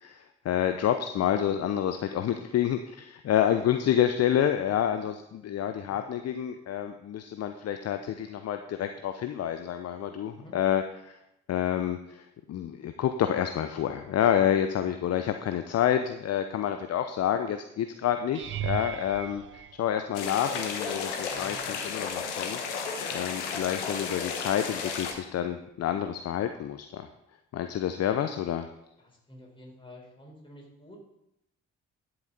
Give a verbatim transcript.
äh, Drops mal so was anderes vielleicht auch mitkriegen, äh, an günstiger Stelle. Ja, ansonsten, ja, die hartnäckigen, ähm, müsste man vielleicht tatsächlich noch mal direkt drauf hinweisen, sagen wir: „Hör mal du, Mhm. äh, ähm, hm, guck doch erst mal vorher. Ja, äh, jetzt habe ich oder ich habe keine Zeit.“ Äh, kann man da vielleicht auch sagen: „Jetzt geht's grad nicht, ja, ähm, schau erst mal nach und wenn wenn du weißt, kannst du immer noch mal kommen.“ Ähm, vielleicht dann über die Zeit entwickelt sich dann 'n anderes Verhaltensmuster. Meinst du, das wäre was, oder? Das klingt auf jeden Fall schon ziemlich gut.